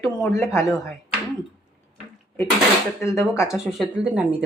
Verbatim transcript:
একটু মরলে ভালো হয়। হুম একটু সরষের তেল দেবো, কাঁচা সরষের তেল দিয়ে নামিয়ে দেবো।